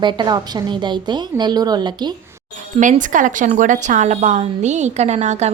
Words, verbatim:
Better option ఇదైతే నెల్లూరు వాళ్ళకి. Men's collection కూడా చాలా బాగుంది ఇక్కడ. నాకు